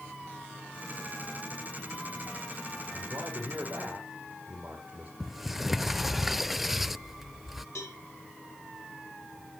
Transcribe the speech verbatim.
I'm glad to hear that, remarked Mister